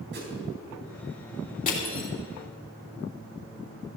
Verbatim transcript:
(no speech)